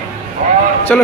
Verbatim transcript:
चलो